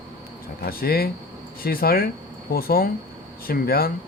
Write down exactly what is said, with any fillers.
자, 다시 시설, 호송, 신변,